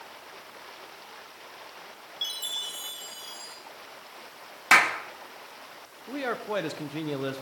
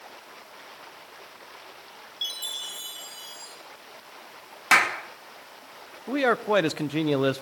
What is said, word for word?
We are quite as congenial as